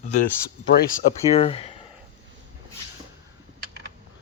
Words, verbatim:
this brace up here.